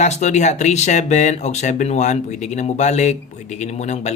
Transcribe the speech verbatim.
Last to diha three seven og seven one, pwede ginamo balik, pwede ginamo nang balik